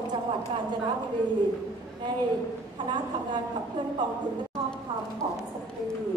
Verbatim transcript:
จังหวัดกาญจนบุรีในคณะทำงานขับเคลื่อนกองทุนและมอบธรรมของสตรี